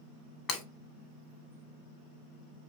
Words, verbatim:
(no speech)